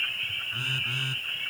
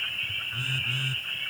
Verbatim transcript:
Mm-hmm.